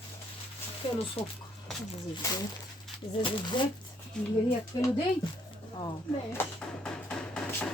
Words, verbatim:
كيلو سكر ازازة زيت ازازة زيت اللي هي الكيلو دي اه ماشي